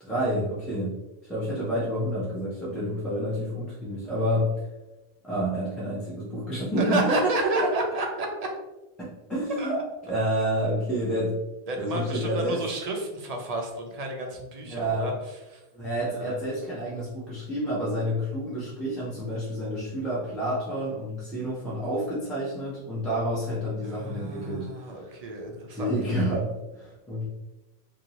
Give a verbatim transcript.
drei, okay. Ich glaube, ich hätte weit über hundert gesagt. Ich glaube, der Dude war relativ umtriebig. Aber ah, er hat kein einziges Buch geschrieben. äh, okay, der... Der hat bestimmt dann nur so Schriften verfasst und keine ganzen Bücher. Ja. Naja, er, hat, er hat selbst kein eigenes Buch geschrieben, aber seine klugen Gespräche haben zum Beispiel seine Schüler Platon und Xenophon aufgezeichnet und daraus halt dann die Sachen entwickelt. Ah, okay, interessant. Mega.